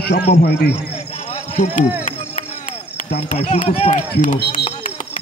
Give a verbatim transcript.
সম্ভব হয়নি। শঙ্কু ডান পায়ে সুন্দর স্ট্রাইক ছিল।